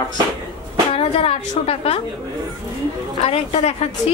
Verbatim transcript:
চার হাজার আটশো টাকা। আর একটা দেখাচ্ছি